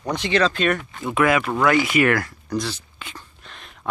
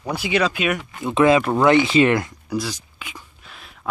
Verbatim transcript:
Once you get up here, you'll grab right here and just